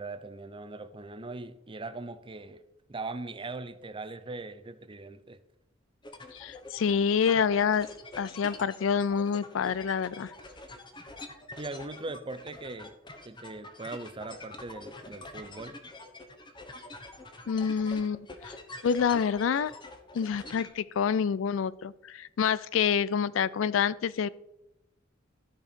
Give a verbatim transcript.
Dependiendo de dónde lo ponían, ¿no? Y, y era como que daba miedo, literal, ese, ese tridente. Sí, había, hacían partidos muy, muy padres, la verdad. ¿Y algún otro deporte que, que te pueda gustar aparte del, del fútbol? Mm, pues la verdad, no he practicado ningún otro. Más que, como te había comentado antes, he